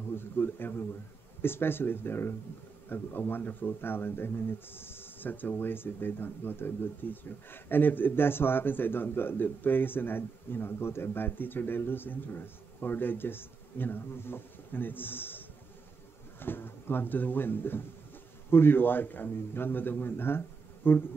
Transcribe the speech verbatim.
who's good everywhere, especially if they're a, a wonderful talent. I mean, it's such a waste if they don't go to a good teacher. And if, if that's what happens, they don't go, the person that, you know, go to a bad teacher, they lose interest, or they just, you know, mm-hmm. and it's gone to the wind. Who do you like? I mean, gone with the wind, huh? Who?